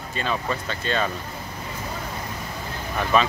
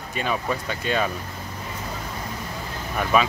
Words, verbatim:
tiene opuesta aquí al, al banco.